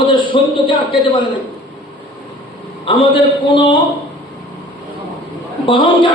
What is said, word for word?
আমাদের সৈন্যকে আটকাতে পারে না, আমাদের কোন বাহনকে